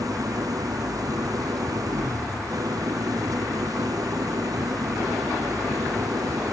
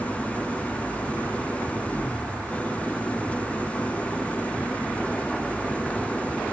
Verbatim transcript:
(no speech)